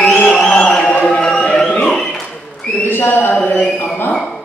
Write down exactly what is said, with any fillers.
அம்மா திரு விஷால் அவர்களின் அம்மா